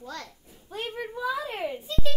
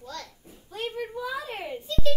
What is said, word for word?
What? Flavored waters.